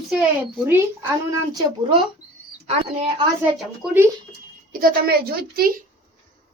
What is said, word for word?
છે પૂરી, આનું નામ છે પૂરો અને આ છે ચમકુડી. એ તો તમે જોઈતી